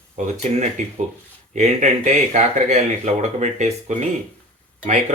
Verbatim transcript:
ఒక చిన్న టిప్పు ఏంటంటే ఈ కాకరకాయలని ఇట్లా ఉడకబెట్టేసుకుని మైక్రో